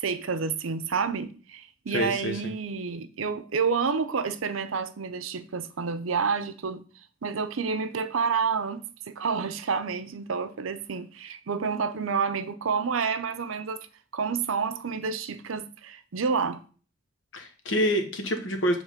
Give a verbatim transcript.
secas, assim, sabe? E Sei, sei, sei. aí eu, eu amo co- experimentar as comidas típicas quando eu viajo e tudo, mas eu queria me preparar antes psicologicamente, então eu falei assim, vou perguntar pro meu amigo como é mais ou menos as- como são as comidas típicas de lá. Que, que tipo de coisa